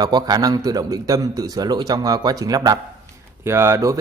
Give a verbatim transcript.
có khả năng tự động định tâm, tự sửa lỗi trong quá trình lắp đặt. Thì đối với